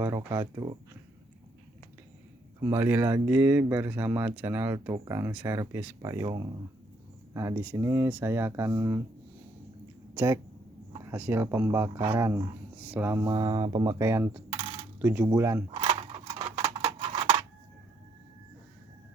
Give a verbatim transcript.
wabarakatuh. Kembali lagi bersama channel Tukang Servis Payung. Nah, di sini saya akan cek hasil pembakaran selama pemakaian tujuh bulan.